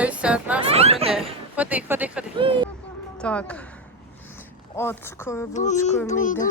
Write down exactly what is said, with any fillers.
Нас мене. Ходи, ходи, ходи. Так. От, коли вуличкою ми йдемо.